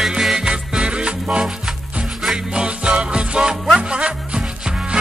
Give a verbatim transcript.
en este ritmo, ritmo sabroso.